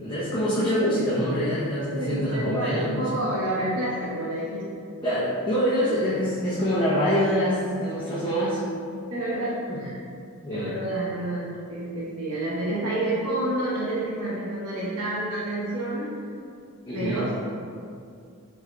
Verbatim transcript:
Es como escuchar música, ¿no? En realidad cada vez que te sientes acompañado con música. Claro, no, y es, es, es como la radio de las de nuestras mamás. Es Ya. verdad, es verdad. Sí, sí, sí. La tenés ahí de fondo, no tenés que estar prestándole tanta atención, pero Sí.